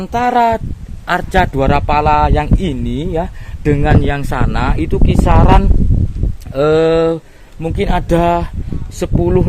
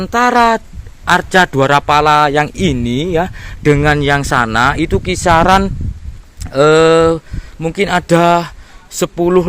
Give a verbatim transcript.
Antara arca dua rapala yang ini ya dengan yang sana itu kisaran eh, mungkin ada sepuluh